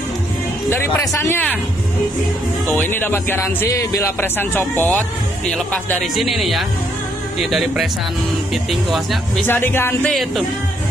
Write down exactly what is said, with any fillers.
dari presannya. Tuh, ini dapat garansi bila presan copot, nih lepas dari sini nih ya. Nih dari presan fitting tuasnya bisa diganti itu.